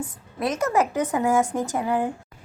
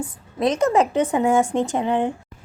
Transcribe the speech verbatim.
Welcome back to Sanasni channel.